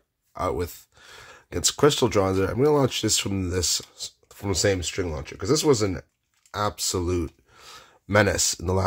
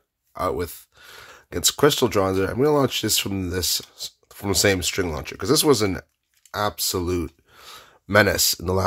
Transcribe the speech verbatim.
out with its crystal Dronzer. I'm going to launch this from this from the same string launcher, because this was an absolute menace in the last